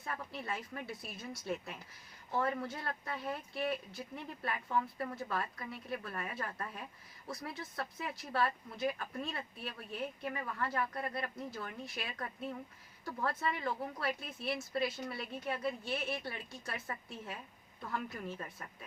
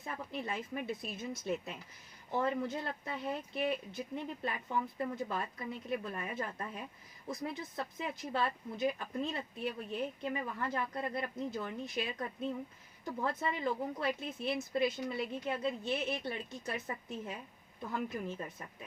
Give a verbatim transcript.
आप अपनी लाइफ में डिसीजंस लेते हैं। और मुझे लगता है कि जितने भी प्लेटफॉर्म्स पे मुझे बात करने के लिए बुलाया जाता है, उसमें जो सबसे अच्छी बात मुझे अपनी लगती है वो ये कि मैं वहाँ जाकर अगर अपनी जर्नी शेयर करती हूँ तो बहुत सारे लोगों को एटलीस्ट ये इंस्पिरेशन मिलेगी कि अगर ये एक लड़की कर सकती है तो हम क्यों नहीं कर सकते।